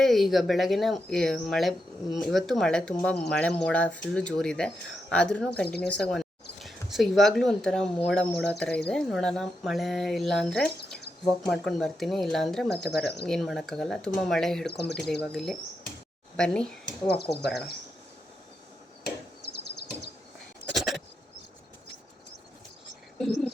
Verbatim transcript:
ಈಗ ಬೆಳಗ್ಗೆನೇ ಮಳೆ, ಇವತ್ತು ಮಳೆ ತುಂಬ ಮಳೆ ಮೋಡ ಫುಲ್ಲು ಜೋರಿದೆ, ಆದ್ರೂ ಕಂಟಿನ್ಯೂಸ್ ಆಗಿ ಒಂದು ಸೊ ಇವಾಗಲೂ ಒಂಥರ ಮೋಡ ಮೋಡ ಥರ ಇದೆ. ನೋಡೋಣ, ಮಳೆ ಇಲ್ಲ ಅಂದರೆ ವಾಕ್ ಮಾಡ್ಕೊಂಡು ಬರ್ತೀನಿ, ಇಲ್ಲಾಂದರೆ ಮತ್ತೆ ಬರ ಏನು ಮಾಡೋಕ್ಕಾಗಲ್ಲ. ತುಂಬ ಮಳೆ ಹಿಡ್ಕೊಂಡ್ಬಿಟ್ಟಿದೆ ಇವಾಗ ಇಲ್ಲಿ. ಬನ್ನಿ ವಾಕ್ ಹೋಗಿ ಬರೋಣ.